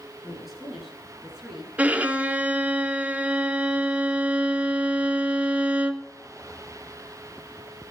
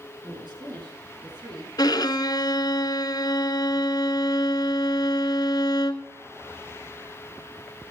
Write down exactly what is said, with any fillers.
When it's finished, the three.